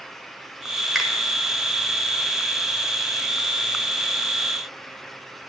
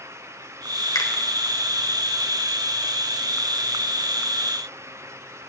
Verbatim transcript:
(no speech)